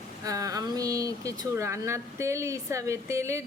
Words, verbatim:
আমি কিছু রান্নার তেল হিসাবে তেলের